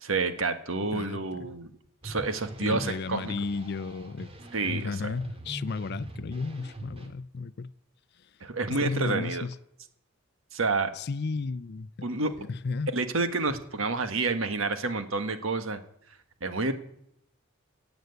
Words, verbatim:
Sí, Cthulhu, so- esos El Rey dioses de cósmicos. Amarillo. eh, Sí, o sea, Ajá. Shumagorat, creo yo. O Shumagorat, no me acuerdo. es muy Están entretenido. O buenísimos. sea, Sí. uno- Ajá. el hecho de que nos pongamos así a imaginar ese montón de cosas es muy,